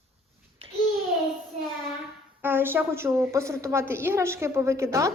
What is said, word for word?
Ще хочу посортувати іграшки, повикидати.